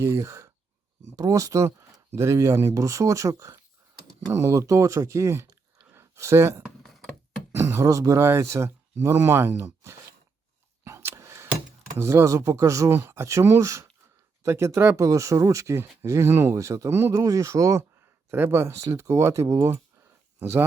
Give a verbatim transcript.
Є їх просто дерев'яний брусочок, ну, молоточок і все розбирається нормально. Зразу покажу, а чому ж таке трапилось, що ручки зігнулися? Тому, друзі, що треба слідкувати було за